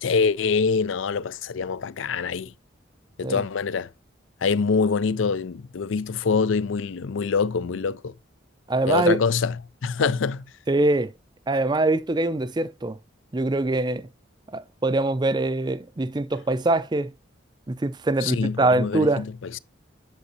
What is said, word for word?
Sí, no, lo pasaríamos bacán ahí, de todas Sí. maneras. Ahí es muy bonito, he visto fotos y muy, muy loco, muy loco. Es Además, otra cosa. sí, además he visto que hay un desierto. Yo creo que ah, podríamos ver eh, distintos paisajes, distintos- tener Sí, distintas podríamos ver aventuras. distintos países.